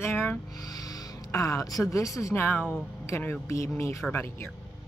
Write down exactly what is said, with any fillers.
there. Uh, so this is now going to be me for about a year.